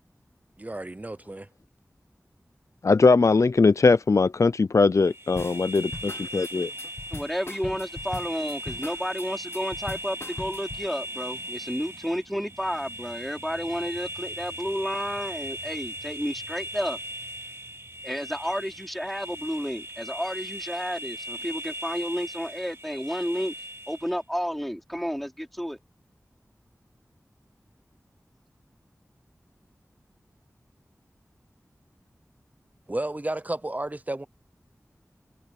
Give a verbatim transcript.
You already know, twin. I dropped my link in the chat for my country project. Um, I did a country project. Whatever you want us to follow on, because nobody wants to go and type up to go look you up, bro. It's a new twenty twenty-five, bro. Everybody wanted to click that blue line and, hey, take me straight up. As an artist, you should have a blue link. As an artist, you should have this. So people can find your links on everything. One link, open up all links. Come on, let's get to it. Well, we got a couple artists that want